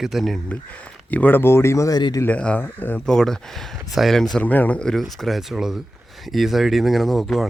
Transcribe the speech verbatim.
ഒക്കെ തന്നെയുണ്ട്. ഇവിടെ ബോഡിയുമേ കാര്യമായിട്ടില്ല, ആ പുകയുടെ സൈലൻസറിൻ്റെയാണ് ഒരു സ്ക്രാച്ച് ഉള്ളത്. ഈ സൈഡിൽ നിന്ന് ഇങ്ങനെ നോക്കുവാണ്